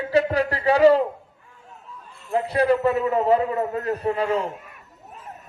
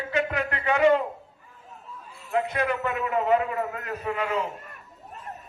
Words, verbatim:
ప్రతి గారు లక్ష రూపాయలు కూడా వారు కూడా అందజేస్తున్నారు.